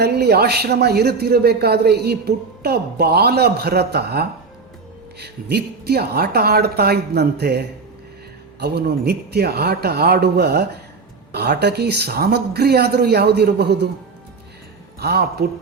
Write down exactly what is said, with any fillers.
ಅಲ್ಲಿ ಆಶ್ರಮ ಇರುತ್ತಿರಬೇಕಾದ್ರೆ ಈ ಪುಟ್ಟ ಬಾಲಭರತ ನಿತ್ಯ ಆಟ ಆಡ್ತಾ ಇದ್ದಂತೆ. ಅವನು ನಿತ್ಯ ಆಟ ಆಡುವ ಆಟಕಿ ಸಾಮಗ್ರಿ ಆದರೂ ಯಾವುದಿರಬಹುದು? ಆ ಪುಟ್ಟ